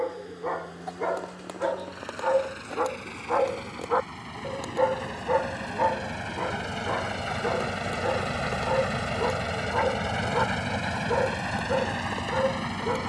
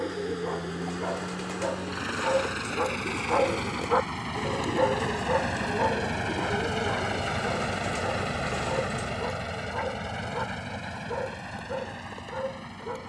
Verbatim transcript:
(no speech)